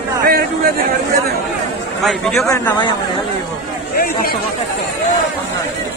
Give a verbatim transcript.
भाई वीडियो करें ना भाई हमारे